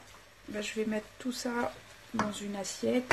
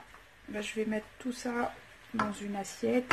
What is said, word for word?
Ben, je vais mettre tout ça dans une assiette.